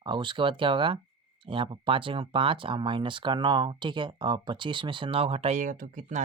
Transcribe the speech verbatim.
और उसके बाद क्या होगा, यहाँ पर पाँच में पाँच और माइनस का नौ, ठीक है। और पच्चीस में से नौ घटाइएगा तो कितना